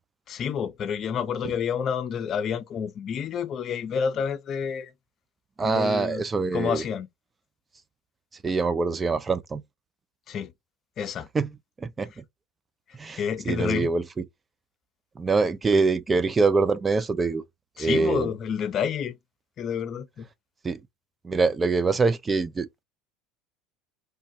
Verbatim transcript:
Sí, po, pero yo me acuerdo que había una donde habían como un vidrio y podíais ver a través de, Ah, del eso, cómo eh, hacían. sí, ya me acuerdo, se llama Frampton. Sí, esa. Qué, qué Sí, no sé, terrible. igual fui. No, que, que brígido acordarme de eso, te digo. Sí, Eh, po, el detalle, que de verdad. sí, mira, lo que pasa es que yo,